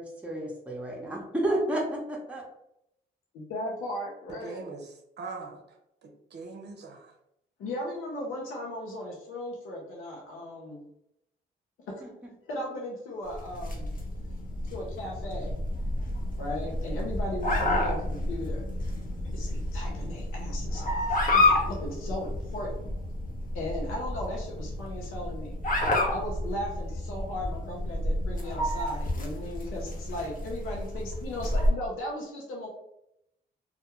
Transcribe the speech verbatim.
seriously right now. That part, right? The game is on. The game is on. Yeah, I remember one time I was on a field trip and I um and I went into a um to a cafe, right? And everybody was on their computer, basically typing their asses off, looking so important. And I don't know, that shit was funny as hell to me. I was laughing so hard, my girlfriend had to bring me outside, you know what I mean? Because it's like everybody takes, you know, it's like, you know, that was just a moment.